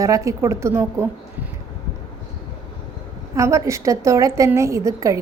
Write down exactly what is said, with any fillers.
തയ്യാറാക്കി കൊടുത്തു നോക്കൂ. അവർ ഇഷ്ടത്തോടെ തന്നെ ഇത് കഴിക്കും.